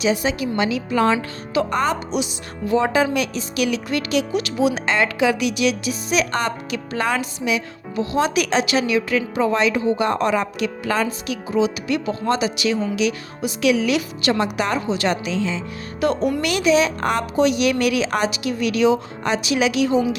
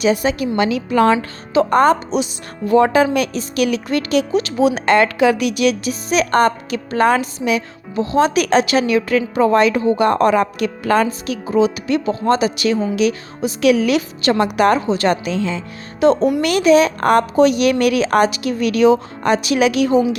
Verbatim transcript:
जैसा कि money plant, तो आप उस वाटर में इसके लिक्विड के कुछ बूंद ऐड कर दीजिए, जिससे आपके प्लांट्स में बहुत ही अच्छा न्यूट्रिएंट प्रोवाइड होगा और आपके प्लांट्स की ग्रोथ भी बहुत अच्छे होंगे, उसके लीफ चमकदार हो जाते हैं। तो उम्मीद है आपको ये मेरी आज की वीडियो अच्छी लगी होंगी।